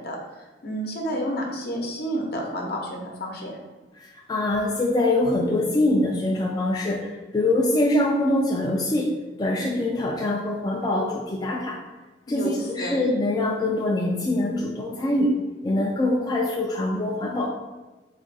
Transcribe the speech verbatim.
的。嗯，现在有哪些新颖的环保宣传方式呀？啊，现在有很多新颖的宣传方式，比如线上互动小游戏、短视频挑战和环保主题打卡。这些形有意思。式能让更多年轻人主动参与，也能更快速传播环保